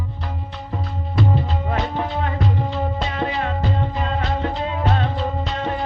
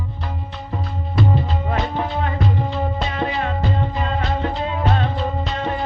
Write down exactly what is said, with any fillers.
(no speech)